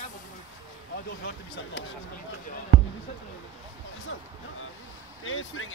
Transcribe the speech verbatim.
Ja, du har hørt det vi satt nå. Det er spring